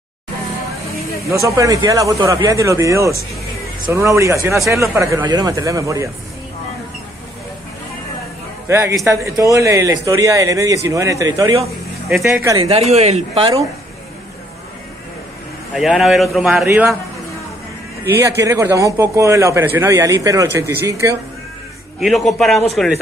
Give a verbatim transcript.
No son permitidas las fotografías ni los videos. Son una obligación hacerlos para que nos ayuden a mantener la memoria. Entonces aquí está toda la, la historia del eme diecinueve en el territorio. Este es el calendario del paro. Allá van a ver otro más arriba. Y aquí recordamos un poco de la operación Avial Hiper ochenta y cinco y lo comparamos con el